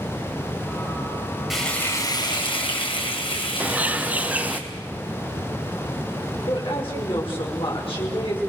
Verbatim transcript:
As we know so much, you know,